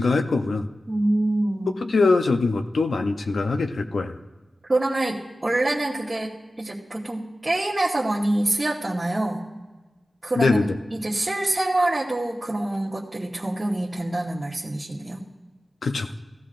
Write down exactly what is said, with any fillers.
증가할 거고요. 음. 소프트웨어적인 것도 많이 증가하게 될 거예요. 그러면 원래는 그게 이제 보통 게임에서 많이 쓰였잖아요. 그러면 네네네. 이제 실생활에도 그런 것들이 적용이 된다는 말씀이시네요. 그쵸.